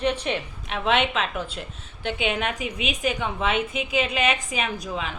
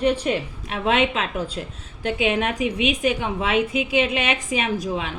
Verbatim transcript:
જે છે આ વાય પાટો છે તો કે એનાથી વીસ એકમ વાયથી કે એટલે એક્સ યામ જોવાનો